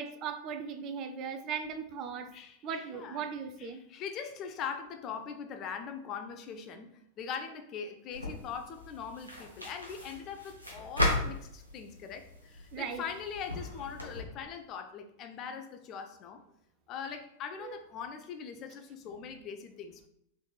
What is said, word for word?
It's awkward behaviors, random thoughts. What you Yeah. what do you say? We just started the topic with a random conversation regarding the ca- crazy thoughts of the normal people, and we ended up with all mixed things, correct? Like, Right. finally, I just wanted to, like, final thought, like, embarrass the chores now. Uh, like, I know that honestly, we listen to so many crazy things.